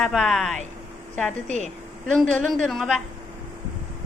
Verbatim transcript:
Bye bye. Satu ti. Lung tu lung tu nong apa?